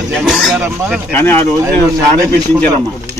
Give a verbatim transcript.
కానీ ఆ రోజు సారే పెట్టించారమ్మా.